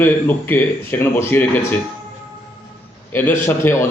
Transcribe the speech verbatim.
লোককে সেখানে বসিয়ে রেখেছে। এদের সাথে